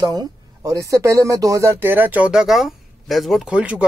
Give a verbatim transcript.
हूँ। और इससे पहले मैं दो हज़ार तेरह चौदह का डैशबोर्ड खोल चुका